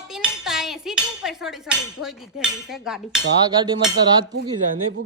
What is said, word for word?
તીને તો અહીંયા સીટ ઉપર સોડી સોડી ધોઈ દીધેલી છે ગાડી. તો આ ગાડીમાં તો રાત પૂગી જાય નહીં.